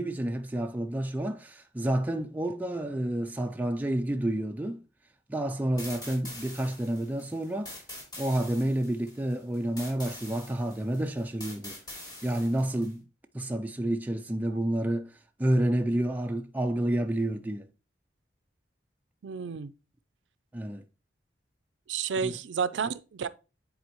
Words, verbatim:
için hepsi aklımda şu an. Zaten orada e, satranca ilgi duyuyordu. Daha sonra zaten birkaç denemeden sonra o hademe ile birlikte oynamaya başladı. Hatta hademe de şaşırıyordu. Yani nasıl kısa bir süre içerisinde bunları öğrenebiliyor, algılayabiliyor diye. Hmm. Evet. Şey zaten